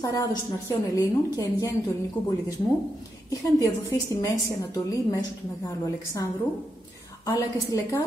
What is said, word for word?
παράδοση των αρχαίων Ελλήνων και εν γέννη του ελληνικού πολιτισμού είχαν διαδοθεί στη Μέση Ανατολή μέσω του Μεγάλου Αλεξάνδρου, αλλά και στη Λεκάνη